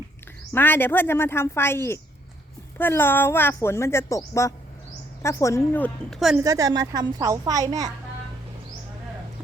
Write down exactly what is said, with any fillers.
มาเดี๋ยวเพื่อนจะมาทำไฟอีกเพื่อนรอว่าฝนมันจะตกบ่ถ้าฝนหยุดเพื่อนก็จะมาทำเสาไฟแม่